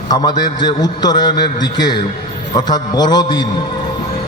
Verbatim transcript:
আমাদের যে উত্তরায়ণের দিকে অর্থাৎ বড়দিন